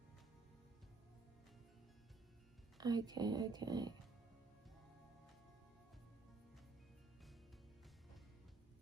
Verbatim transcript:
Okay, okay.